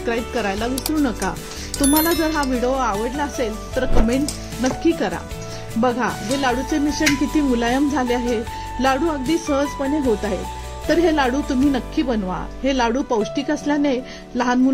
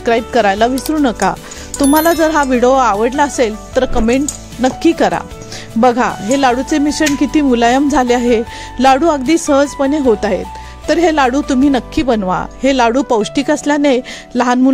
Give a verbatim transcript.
Subscribe करायला विसरू नका। तुम्हाला जर हा व्हिडिओ आवडला असेल तर कमेंट नक्की करा। बघा हे लाडूचे मिश्रण किती मुलायम झाले आहे, लाडू अगदी सहजपणे होत आहेत। तर हे लाडू तुम्ही नक्की बनवा। हे लाडू पौष्टिक असल्याने लहान